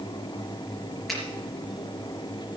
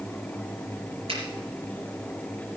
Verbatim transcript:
(no speech)